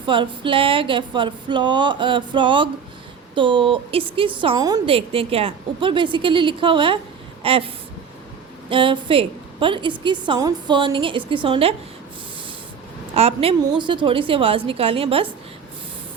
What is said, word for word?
For flag, F for frog. तो इसकी sound देखते हैं क्या है। ऊपर बेसिकली लिखा हुआ है एफ फे, पर इसकी साउंड फ नहीं है, इसकी साउंड है। आपने मुंह से थोड़ी सी आवाज़ निकाली है बस।